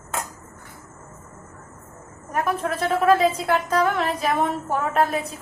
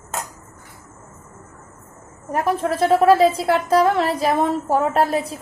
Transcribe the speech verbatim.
এখন ছোট ছোট করে লেচি কাটতে হবে, মানে যেমন পরোটার লেচি